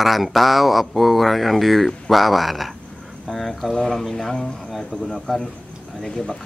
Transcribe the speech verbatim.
rantau apa orang yang di bawah? Nah, kalau orang Minang pergunakan ada bakar